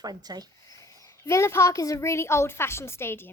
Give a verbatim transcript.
twenty. Villa Park is a really old-fashioned stadium.